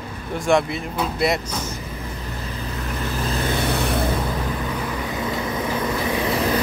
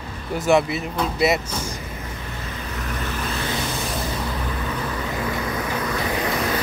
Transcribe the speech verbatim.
Those are beautiful beds.